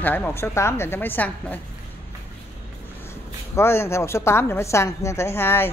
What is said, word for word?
Thể một sáu tám dành cho máy xăng đây. Có nhân thể một sáu tám cho máy xăng, nhân thể hai